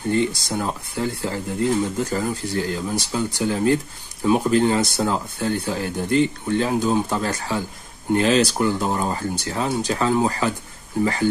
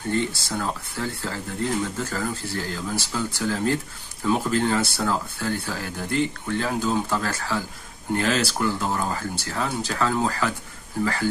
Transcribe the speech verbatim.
للسنة الثالثة إعدادي لمادة العلوم الفيزيائية. بالنسبة للتلاميذ المقبلين على السنة الثالثة إعدادي واللي عندهم بطبيعة الحال نهاية كل دورة واحد الامتحان امتحان موحد المحلي